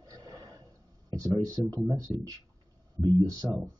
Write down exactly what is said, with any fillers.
It's a very simple message. Be yourself.